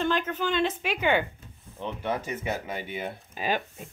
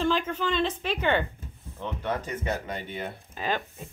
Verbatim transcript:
the microphone and a speaker. Oh, Dante's got an idea. Yep.